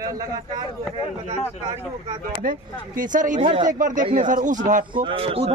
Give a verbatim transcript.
लगातार जो है कार्यों का कि सर इधर से एक बार देख ले सर उस घाट को।